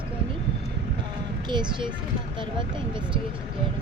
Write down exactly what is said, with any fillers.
తీసుకొని కేసు చేసి దాని తర్వాత ఇన్వెస్టిగేషన్ చేయడం